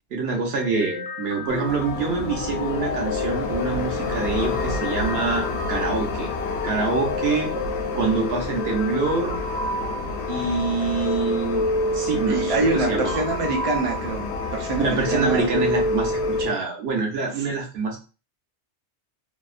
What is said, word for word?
Era una cosa que, me, por ejemplo, yo me envicié con una canción, con una música de ellos que se llama Karaoke. Karaoke, Cuando pasa el temblor y... sí, Y hay una persiana americana, creo. Persiana La persiana americana. americana es la que más se escucha, bueno, es la, una de las que más